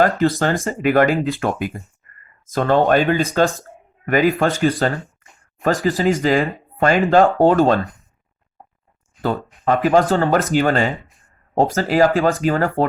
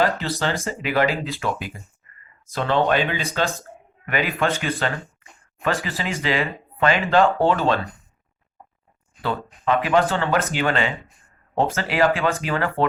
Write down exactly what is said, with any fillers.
questions regarding this topic. So now I will discuss very first question. First question is there, find the odd one. तो आपके पास जो numbers given है, option A आपके पास given है